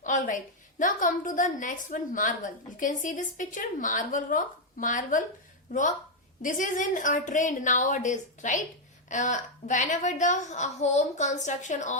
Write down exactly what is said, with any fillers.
Alright, now come to the next one, marble. You can see this picture, marble rock, marble rock. This is in a trend nowadays, right? Uh, whenever the uh, home construction or